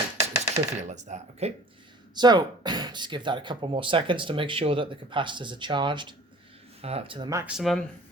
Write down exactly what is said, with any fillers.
as trivial as that, okay? So just give that a couple more seconds to make sure that the capacitors are charged uh, up to the maximum.